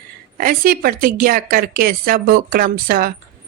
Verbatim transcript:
ऐसी प्रतिज्ञा करके सब क्रमशः